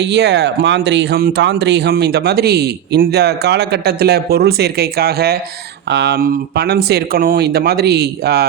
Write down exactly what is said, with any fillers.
நிறைய மாந்திரீகம், தாந்திரீகம் இந்த மாதிரி இந்த காலகட்டத்தில் பொருள் சேர்க்கைக்காக பணம் சேர்க்கணும், இந்த மாதிரி